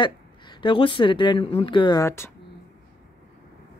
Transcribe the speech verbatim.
Der Russe, der den Hund gehört.